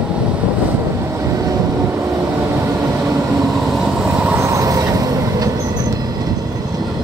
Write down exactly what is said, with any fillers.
(no speech)